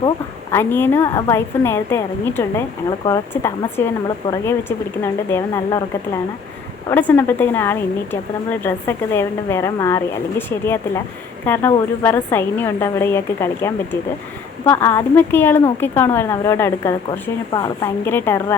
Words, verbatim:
അപ്പോൾ അനിയന് വൈഫ് നേരത്തെ ഇറങ്ങിയിട്ടുണ്ട്. ഞങ്ങൾ കുറച്ച് താമസിച്ച് നമ്മൾ പുറകെ വെച്ച് പിടിക്കുന്നുണ്ട്. ദേവൻ നല്ല ഉറക്കത്തിലാണ്. അവിടെ ചെന്നപ്പോഴത്തേക്കിനും ആൾ എണ്ണീറ്റ്. അപ്പോൾ നമ്മൾ ഡ്രസ്സൊക്കെ ദേവൻ്റെ വേറെ മാറി, അല്ലെങ്കിൽ ശരിയാകത്തില്ല. കാരണം ഒരുപാട് സൈന്യമുണ്ട് അവിടെ ഇയാൾക്ക് കളിക്കാൻ പറ്റിയത്. അപ്പോൾ ആദ്യമൊക്കെ ഇയാൾ നോക്കിക്കാണുമായിരുന്നു അവരോട് അടുക്കാതെ. കുറച്ച് കഴിഞ്ഞപ്പോൾ ആൾ ഭയങ്കര ടെററാണ്.